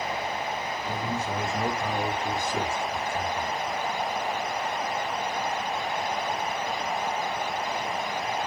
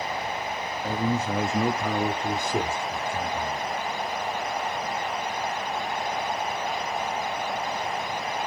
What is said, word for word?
Agnes has no power to assist.